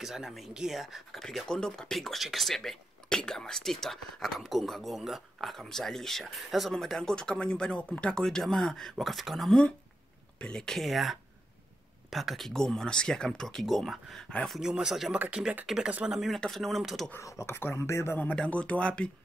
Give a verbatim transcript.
Kizana ameingia, akapiga kondom, kapiga shekesebe, piga mastita, akamgonga gonga, akamzalisha. Sasa mama Dangote kama nyumbani wa kumtaka yule jamaa, wakafika na mu pelekea paka Kigoma, unasikia kama mtu wa Kigoma. Alafu nyuma sasa jamaa kakimbia kakimbia kasema na mimi natafuta naona mtoto. Wakafika na mbeba mama Dangote wapi?